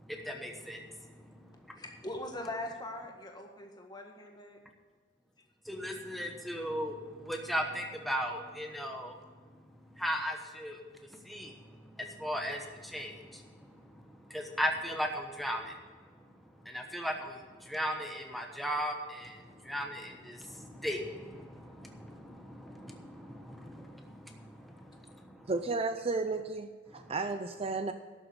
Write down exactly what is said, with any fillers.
if that makes sense. What was the last part? You're open to what again, babe? To listening to what y'all think about, you know, how I should proceed as far as the change. Because I feel like I'm drowning. And I feel like I'm drowning in my job and drowning in this state. So can I say, Nikki, I understand that.